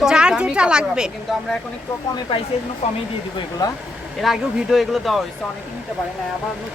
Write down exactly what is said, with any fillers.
যার যেটা লাগবে কিন্তু আমরা এখন একটু কমে পাইছি এজন্য কমই দিয়ে দিব এগুলা এর আগেও ভিডিও এগুলো দেওয়া হয়েছে অনেকে নিতে পারে না আবার